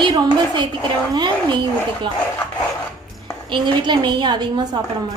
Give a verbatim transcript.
நெய் ரொம்ப சேர்த்திக்கிறவங்க நெய் ஊற்றிக்கலாம். எங்கள் வீட்டில் நெய் அதிகமாக சாப்பிட மாட்டோம்.